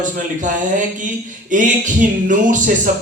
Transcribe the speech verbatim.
में लिखा है कि एक ही नूर से सब